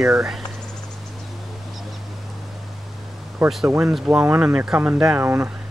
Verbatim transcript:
here. Of course the wind's blowing and they're coming down.